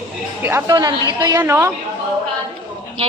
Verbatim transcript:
Si Ato, nandito yan, no?